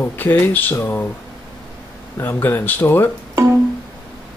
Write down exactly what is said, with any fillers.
Okay, so now I'm going to install it.